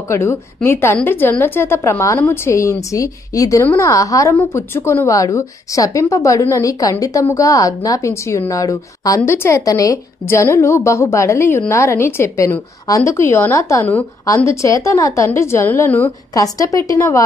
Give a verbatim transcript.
ఒకడు నీ తండ్రి జొన్న చేత ప్రమాణము చేయించి ఈ దినమున ఆహారము పుచ్చుకొనువాడు శపింపబడునని ఖండితముగా ఆజ్ఞాపించియున్నాడు. అందుచేతనే జనులు బహు బడలియున్నారని చెప్పెను. అందుకు యోనాతాను, అందుచేత నా తండ్రి జనులను కష్టపెట్టిన